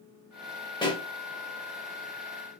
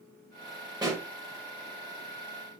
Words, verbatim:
(no speech)